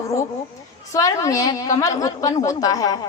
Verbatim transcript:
रूप स्वर में कमल उत्पन्न होता है।